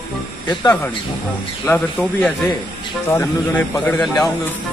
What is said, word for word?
कितना खानी ला फिर तो भी ऐसे तन्नू जने पकड़ कर लाऊंगे।